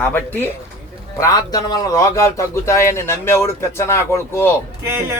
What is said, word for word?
కాబట్టి ప్రార్థన వల్ల రోగాలు తగ్గుతాయని నమ్మేవాడు పెచ్చనా కొడుకు.